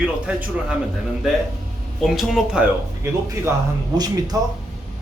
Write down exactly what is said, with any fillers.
위로 탈출을 하면 되는데 엄청 높아요. 이게 높이가 한 오십 미터?